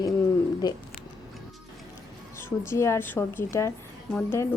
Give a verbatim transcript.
সুজি আর সবজিটার মধ্যে